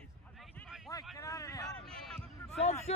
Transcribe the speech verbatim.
White, get out of there.